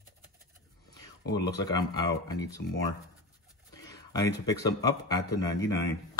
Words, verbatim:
Oh, it looks like I'm out. I need some more. I need to pick some up at the ninety-nine.